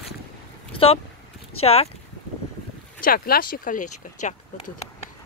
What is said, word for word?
Стоп. Чак. Чак, лящи колечко. Чак, вот тут.